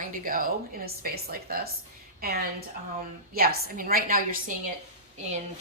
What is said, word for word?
to go in a space like this. And um, yes, I mean, right now you're seeing it in